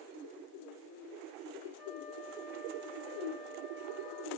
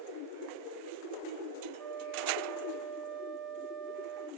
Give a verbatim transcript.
(no speech)